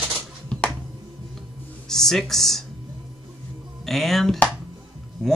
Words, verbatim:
six, and